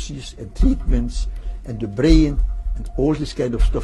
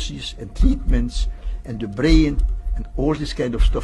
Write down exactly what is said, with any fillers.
and treatments and the brain and all this kind of stuff.